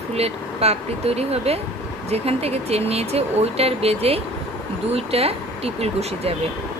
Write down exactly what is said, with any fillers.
ফুলের পাপড়ি তৈরি হবে। যেখান থেকে চেন নিয়েছে ওইটার বেজেই দুইটা টিপিল কুশি যাবে।